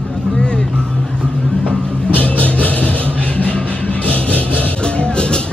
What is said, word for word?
(no speech)